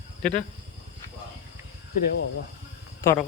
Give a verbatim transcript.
เดี๋ยวเดี๋ยวพี่เดี๋ยวบอกว่าถอดออก